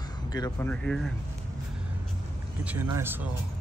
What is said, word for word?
I'll get up under here and get you a nice little